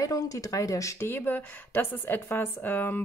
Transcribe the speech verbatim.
Die drei der Stäbe, das ist etwas, ähm,